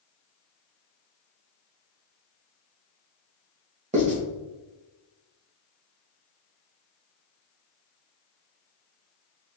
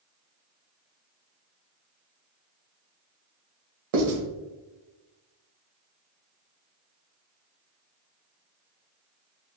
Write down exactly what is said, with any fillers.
(no speech)